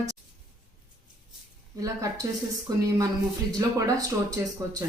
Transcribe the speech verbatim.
ఇలా కట్ చేసేసుకుని మనము ఫ్రిడ్జ్లో కూడా స్టోర్ చేసుకోవచ్చు.